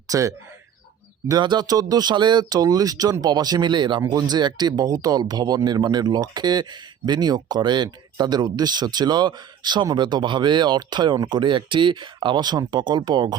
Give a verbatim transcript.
দুই হাজার চোদ্দো সালে চল্লিশ জন প্রবাসী মিলে রামগঞ্জে একটি বহুতল ভবন নির্মাণের লক্ষ্যে বিনিয়োগ করেন। তাদের উদ্দেশ্য ছিল সমবেতভাবে অর্থায়ন করে একটি আবাসন প্রকল্প